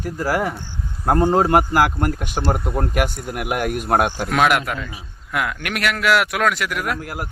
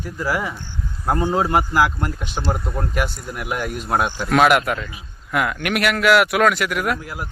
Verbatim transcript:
ತಿದ್ರ ನಮ್ಮನ್ನ ನೋಡಿ ಮತ್ತೆ ನಾಲ್ಕು ಮಂದಿ ಕಸ್ಟಮರ್ ತಗೊಂಡ್ ಕ್ಯಾಸ್ ಇದನ್ನೆಲ್ಲ ಯೂಸ್ ಮಾಡಾತಾರೆ ಮಾಡಾತಾರೆ ಹಾ ನಿಮ್ಗೆ ಹೆಂಗ ಚಲೋ ಅನಿಸೈತ್ರಿ ಇದು? ನಮಗೆಲ್ಲ